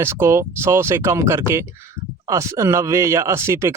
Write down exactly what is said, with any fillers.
इसको सौ से कम करके अस नब्बे या अस्सी पे